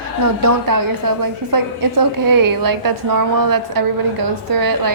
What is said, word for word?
No, don't doubt yourself. Like, he's like, it's okay. Like, that's normal. That's everybody goes through it. Like,